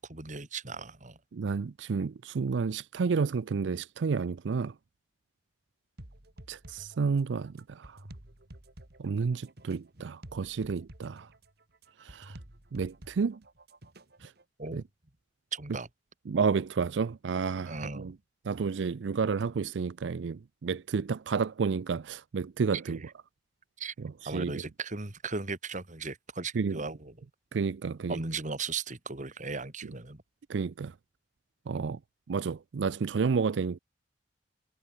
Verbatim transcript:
구분되어 있진 않아. 어. 난 지금 순간 식탁이라고 생각했는데 식탁이 아니구나. 책상도 아니다. 없는 집도 있다. 거실에 있다. 매트? 오, 매, 정답. 아, 매트 하죠? 아, 음. 나도 이제 육아를 하고 있으니까 이게 매트 딱 바닥 보니까 매트 같은 거야. 아무래도 이제 큰, 큰 게 필요하면 이제 커지기도 하고, 그니까, 그니까. 없는 집은 없을 수도 있고, 그러니까 애 안 키우면은. 그니까. 어, 맞아. 나 지금 저녁 먹어야 되니까.